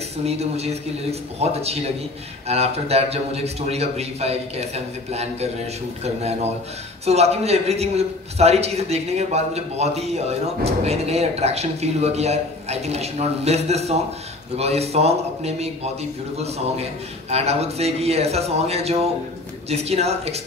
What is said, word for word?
सुनी तो मुझे इसकी लिरिक्स बहुत अच्छी लगी एंड आफ्टर दैट जब मुझे एक स्टोरी का ब्रीफ आया कि कैसे हम इसे प्लान कर रहे हैं, शूट करना है एंड ऑल, सो बाकी मुझे एवरीथिंग, मुझे सारी चीज़ें देखने के बाद मुझे बहुत ही यू नो कहीं ना कहीं अट्रैक्शन फील हुआ कि यार I think I should not miss this song, because ये सॉन्ग अपने में एक बहुत ही ब्यूटीफुल सॉन्ग है एंड आई वुड से कि ये ऐसा सॉन्ग है जो जिसकी ना